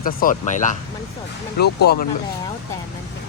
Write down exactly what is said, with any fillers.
จะสดไหมล่ะมันสดมันลูกกลัวมันแล้วแต่มันเป็น